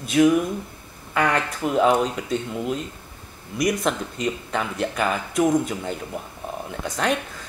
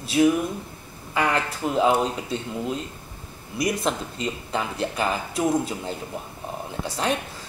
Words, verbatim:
dương ai thưa ao vật tiền muối miễn sanh thực hiệp tam địa ca chu rung trong này rồi bỏ này cả sách